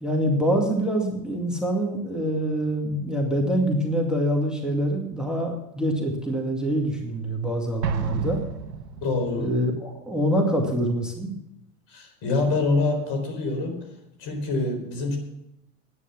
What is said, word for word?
Yani bazı biraz insanın e, yani beden gücüne dayalı şeylerin daha geç etkileneceği düşünülüyor bazı alanlarda. E, Doğru. Ona katılır mısın? Ya ben ona katılıyorum. Çünkü bizim